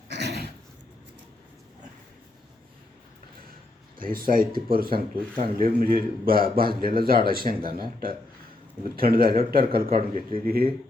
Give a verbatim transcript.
हे साहित्य परत सांगतो. चांगले म्हणजे बा भाजलेला जाडा शेंगदाणा टा थंड झाल्यावर टरकाल काढून घेतलेली. हे